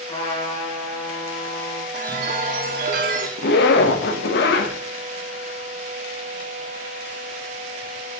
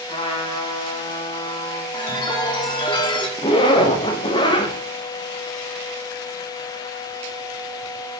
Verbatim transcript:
(no speech)